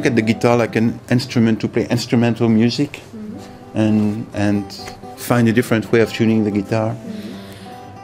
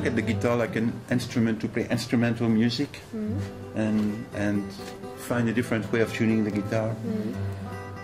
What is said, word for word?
Look at the guitar like an instrument to play instrumental music, mm-hmm. and and find a different way of tuning the guitar. Mm-hmm.